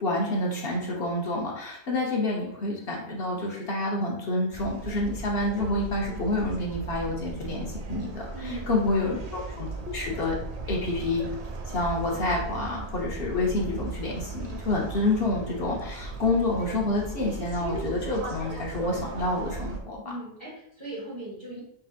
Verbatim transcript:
完全的全职工作嘛。那在这边你会感觉到就是大家都很尊重，就是你下班之后一般是不会有人给你发邮件去联系你的，更不会有人用什么即时的 A P P，像 WhatsApp 啊或者是微信这种去联系你，就很尊重这种工作和生活的界限。那我觉得这个可能才是我想要的生活吧。嗯，哎，所以后面你就一